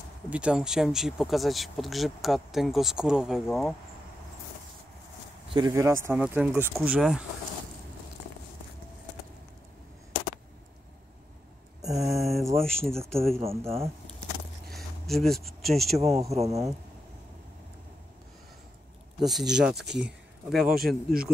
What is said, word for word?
Witam, chciałem dzisiaj pokazać podgrzybka tęgoskórowego, który wyrasta na tęgoskórze. Eee, właśnie tak to wygląda. Grzyb jest częściową ochroną. Dosyć rzadki. Objawiał się już go